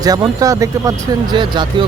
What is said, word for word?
যেমনটা দেখতে পাচ্ছেন যে জাতীয়